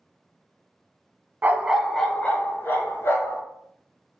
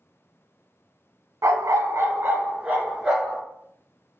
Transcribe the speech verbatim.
(no speech)